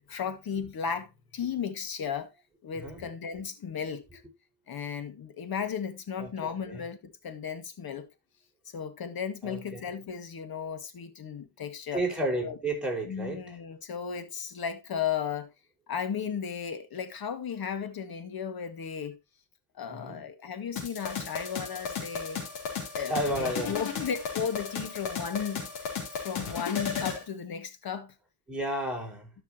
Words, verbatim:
frothy black tea mixture with Mm-hmm. condensed milk. And imagine it's not Okay. normal milk, it's condensed milk. So condensed milk Okay. itself is, you know, sweet in texture. Etheric, etheric, right? Mm, so it's like, uh, I mean, they like how we have it in India, where they uh, Mm-hmm. have you seen our chai walas? They uh, Chai wala, they pour yeah. they pour the tea from one from one cup to the next cup. Yeah.